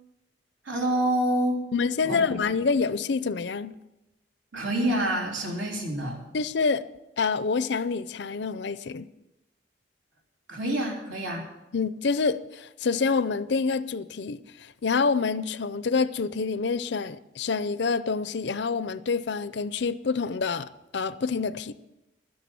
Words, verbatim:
我 Hello，们现在来玩一个游戏怎么样？可以啊，什么类型的？就是呃，我想你猜那种类型。可以啊，可以啊。嗯，就是首先我们定一个主题，然后我们从这个主题里面选选一个东西，然后我们对方根据不同的呃不停的提